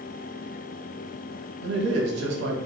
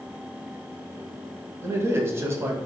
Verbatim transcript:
And it is just like